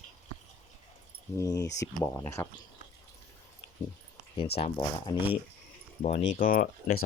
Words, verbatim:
มีสิบบ่อนะครับเห็นสามบ่อแล้วอันนี้บ่อนี้ก็ได้